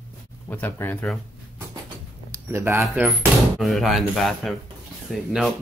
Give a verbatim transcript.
What's up, Granthro? The bathroom. I'm gonna hide in the bathroom. See, nope.